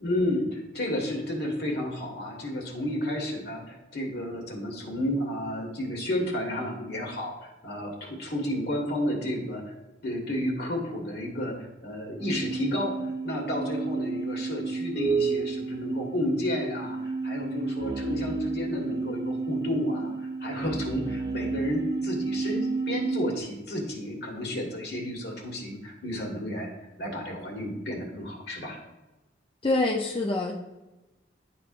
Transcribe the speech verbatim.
嗯，这个是真的是非常好啊。这个从一开始呢，这个怎么从啊、这个宣传上也好，呃，促促进官方的这个对对于科普的一个呃意识提高，那到最后呢，一个社区的一些是不是能够共建呀、还有就是说城乡之间的能够一个互动啊，还有从每个人自己身边做起，自己可能选择一些绿色出行、绿色能源，来把这个环境变得更好，是吧？对，是的，